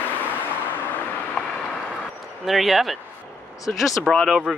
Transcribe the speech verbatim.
And there you have it. So just a broad overview